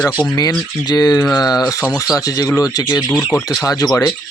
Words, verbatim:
এরকম মেন যে সমস্যা আছে যেগুলো হচ্ছে কি দূর করতে সাহায্য করে।